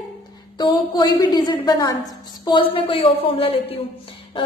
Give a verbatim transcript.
तो कोई भी डिजिट बना, सपोज मैं कोई और फॉर्मूला लेती हूँ,